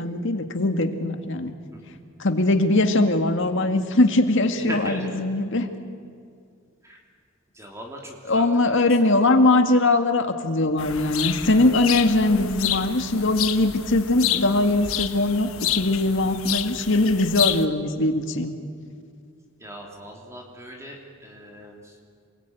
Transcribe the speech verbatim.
değil de Kızılderililer yani. Kabile gibi yaşamıyorlar. Normal insan gibi yaşıyorlar bizim gibi. Ya valla çok farklı. Onlar öğreniyorlar, maceralara atılıyorlar yani. Senin önereceğin bir dizi var mı? Şimdi o diziyi bitirdim. Daha yeni sezon yok. iki bin yirmi altıdaymış. Yeni bir dizi arıyorum izleyebileceğim.